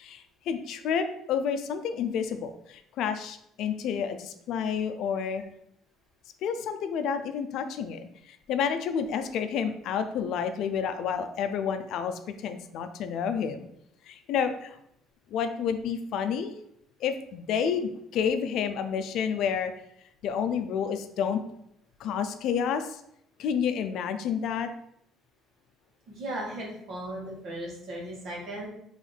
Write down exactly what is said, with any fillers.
He'd trip over something invisible, crash into a display, or spill something without even touching it. The manager would escort him out politely without, while everyone else pretends not to know him. You know, what would be funny? If they gave him a mission where the only rule is don't cause chaos. Can you imagine that? Yeah, he'd fall in the first thirty seconds.